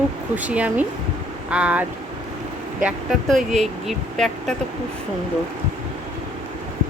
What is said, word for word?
খুব খুশি আমি। আর ব্যাগটা তো এই যে গিফট ব্যাগটা তো খুব সুন্দর।